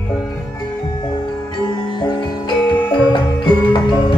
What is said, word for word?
(no speech)